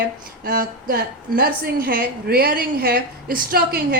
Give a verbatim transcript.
nursing है, rearing है, stocking है,